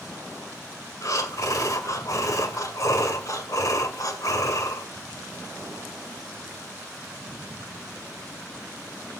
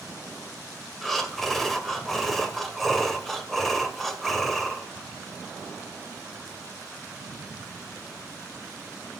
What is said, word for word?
(no speech)